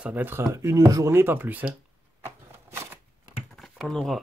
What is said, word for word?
Ça va être une journée, pas plus. Hein. On aura